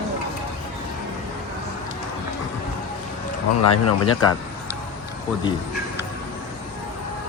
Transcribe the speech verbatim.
ห้องไลน์พี่น้องบรรยากาศโคตรดี